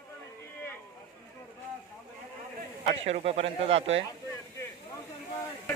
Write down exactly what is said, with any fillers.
आठशे रुपयापर्यंत जातोय.